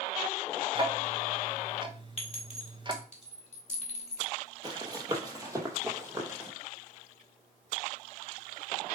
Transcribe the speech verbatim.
(no speech)